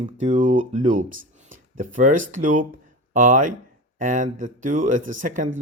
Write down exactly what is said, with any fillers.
two loops. The first loop I and the two uh, the second